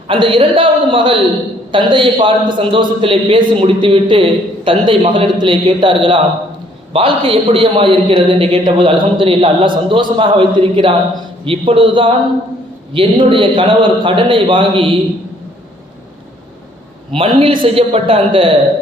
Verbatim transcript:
அந்த இரண்டாவது மகள் தந்தையை பார்த்து சந்தோஷத்திலே பேசி முடித்துவிட்டு தந்தை மகளிடத்திலே கேட்டார்களாம், வாழ்க்கை எப்படியம்மா இருக்கிறது என்று கேட்டபோது, அல்ஹம்துலில்லாஹ், அல்லாஹ் சந்தோஷமாக வைத்திருக்கிறான். இப்பொழுதுதான் என்னுடைய கணவர் கடனை வாங்கி மண்ணில் செய்யப்பட்ட அந்த